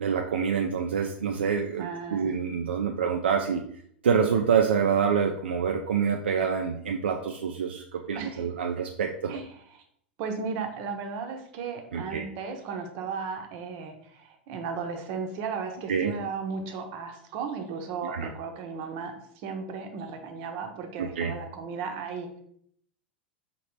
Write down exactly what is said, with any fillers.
de la comida. Entonces, no sé, si Ah. entonces me preguntaba si te resulta desagradable como ver comida pegada en en platos sucios, ¿qué opinas al al respecto? Pues mira, la verdad es que Okey. antes, cuando estaba, eh, en adolescencia, la verdad es que sí me Okey. daba mucho asco. Incluso Ajá. recuerdo que mi mamá siempre me regañaba porque dejaba Okey. la comida ahí.